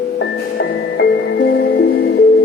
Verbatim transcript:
(no speech)